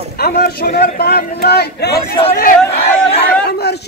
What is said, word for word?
আমার সোনার বাংলায়